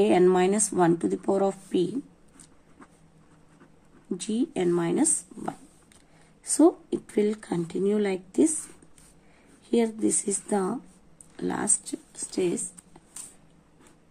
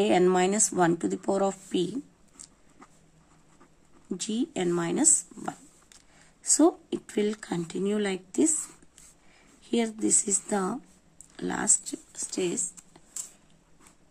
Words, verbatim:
n minus one to the power of p g n minus one. So it will continue like this. Here this is the last stage.